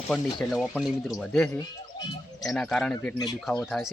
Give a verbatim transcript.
ઓપનડી છે એટલે ઓપનડી મિત્રો વધે છે, એના કારણે પેટને દુખાવો થાય છે.